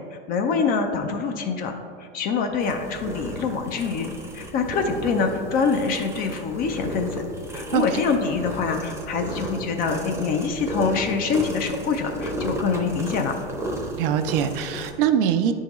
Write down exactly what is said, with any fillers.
门卫呢挡住入侵者，巡逻队呀、啊、处理漏网之鱼，那特警队呢专门是对付危险分子。如果这样比喻的话，孩子就会觉得免疫系统是身体的守护者，就更容易理解了。了解。那免疫